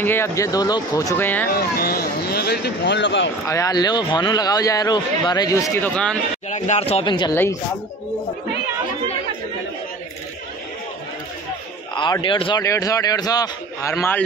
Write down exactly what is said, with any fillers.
अब ये दो लोग खो चुके हैं। फोन लगाओ, अब यार ले वो फोन लगाओ जा रो बारह जूस की दुकान जड़कदार शॉपिंग चल रही। और डेढ़ सौ डेढ़ सौ डेढ़ सौ हर माल